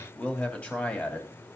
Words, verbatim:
We'll have a try at it.